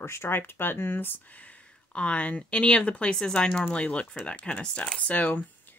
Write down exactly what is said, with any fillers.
or striped buttons on any of the places I normally look for that kind of stuff. So